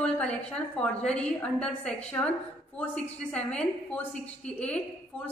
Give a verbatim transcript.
collection forgery under section four sixty-seven, four sixty-eight, four